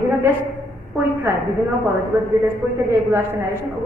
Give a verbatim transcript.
বিভিন্ন টেস্ট পরীক্ষায় বিভিন্ন কলেজ বা টেস্ট পরীক্ষা যেগুলো আসছে নারেশন